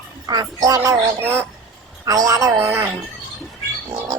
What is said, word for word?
First കണ്ട വീടിന് അറിയാതെ വീണു. ഇതിൻ്റെ